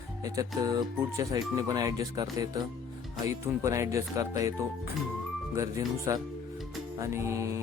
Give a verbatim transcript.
याच्यात पुढच्या साईडने पण ॲडजस्ट करता येतं, इथून पण ॲडजस्ट करता येतो गरजेनुसार. आणि